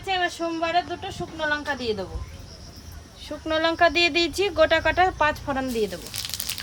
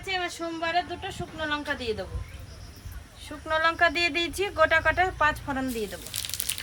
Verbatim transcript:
এবার সোমবারে দুটো শুকনো লঙ্কা দিয়ে দেবো, শুকনো লঙ্কা দিয়ে দিয়েছি, গোটা কাটা পাঁচ ফোড়ন দিয়ে দেবো।